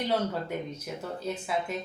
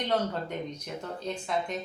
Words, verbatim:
Loan ભરી દેવી છે. તો એક સાથે